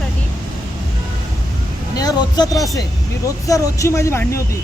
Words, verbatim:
आणि हा रोजचा त्रास आहे. मी रोजचा रोजची माझी भांडणी होती.